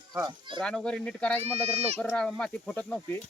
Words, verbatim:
हा रान वगैरे नीट करायचं म्हणलं तर लवकर माती फुटत नव्हती.